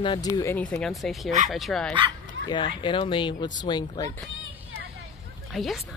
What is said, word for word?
Not do anything unsafe here if I try. Yeah, it only would swing like, I guess not.